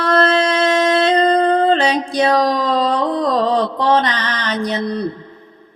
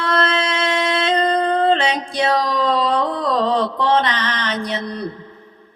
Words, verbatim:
lên chiều con à nhìn